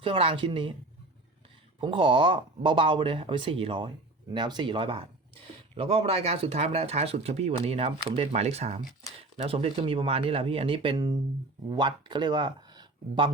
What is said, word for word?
เครื่องรางชิ้นนี้ผมขอเบาๆไปเลยเอาไปสี่ร้อยนะครับสี่ร้อยบาทแล้วก็รายการสุดท้ายและท้ายสุดครับพี่วันนี้นะครับสมเด็จหมายเลขสามนะสมเด็จก็มีประมาณนี้แหละพี่อันนี้เป็นวัดก็เรียกว่าบัง